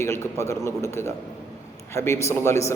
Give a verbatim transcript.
ൾക്ക് പകർന്നു കൊടുക്കുക. ഹബീബ് സല്ലല്ലാഹു അലൈഹി